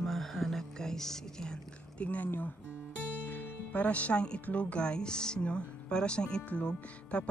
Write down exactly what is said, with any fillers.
mahanap guys. Ayan, tignan nyo. Para siyang itlog guys, you know? Para siyang itlog. Tapos